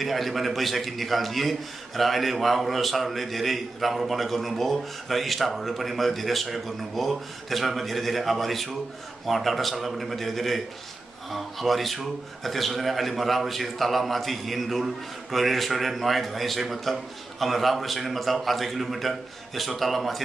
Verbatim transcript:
अहिले मैले पैसा किन निकाल्दिए र अहिले उहाँहरु सरले धेरै राम्रो मलाई गर्नुभयो र स्टाफहरुले पनि मलाई धेरै सहयोग गर्नुभयो त्यसमा म धेरै धेरै आभारी छु उहाँ डाक्टर सरलाई पनि म धेरै धेरै आभारी छु र त्यसपछि अहिले म राम्रोसित तलामाथि हिँडडुल टोयलेट सोयलेट नुहाइ धुवाइ चाहिँ मतलब अब राम्रोसित मतलब आधा किलोमिटर यसो तलामाथि